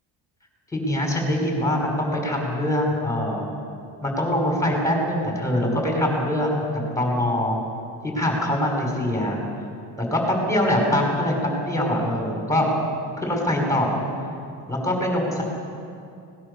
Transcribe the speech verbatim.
ทีเนี้ยฉันได้ยินว่ามันต้องไปทำเรื่องเอ่อมันต้องลงรถไฟแป๊บนึงแต่เธอแล้วก็ไปทำเรื่องกับตมที่ผ่านเข้ามาเลเซียแต่ก็แป๊บเดียวแหละปั๊มอะไรแป๊บเดียวอ่ะเออแล้วก็ขึ้นรถไฟต่อแล้วก็ไปลงสะ